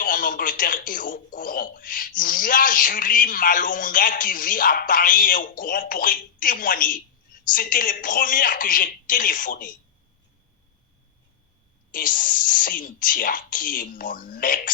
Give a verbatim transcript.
en Angleterre est au courant. Il y a Julie Malonga qui vit à Paris et au courant pourrait témoigner. C'était les premières que j'ai téléphonées. Et Cynthia, qui est mon ex,